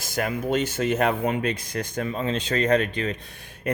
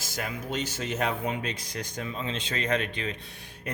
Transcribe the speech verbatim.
assembly, so you have one big system. I'm going to show you how to do it.